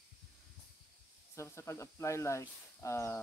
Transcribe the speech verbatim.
So sa pag-apply like uh,